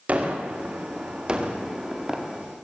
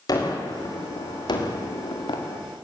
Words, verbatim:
(no speech)